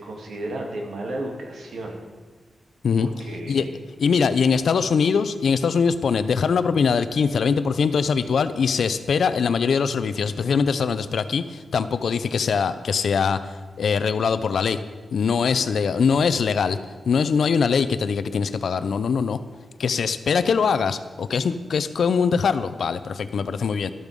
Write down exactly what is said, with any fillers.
considera de mala educación, Ujú. porque Y, y mira, y en Estados Unidos, y en Estados Unidos pone, dejar una propina del quince al veinte por ciento es habitual y se espera en la mayoría de los servicios, especialmente restaurantes, pero aquí tampoco dice que sea, que sea eh, regulado por la ley. No es legal, no es legal. No es, no hay una ley que te diga que tienes que pagar. No, no, no, no. Que se espera que lo hagas o que es, que es común dejarlo. Vale, perfecto, me parece muy bien.